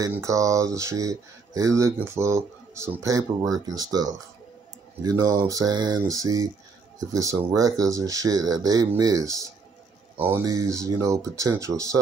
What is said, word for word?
and cars and shit. They looking for some paperwork and stuff. You know what I'm saying? To see if it's some records and shit that they miss on these, you know, potential subjects.